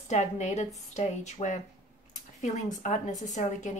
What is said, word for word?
stagnated stage where feelings aren't necessarily getting